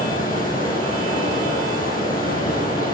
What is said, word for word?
(no speech)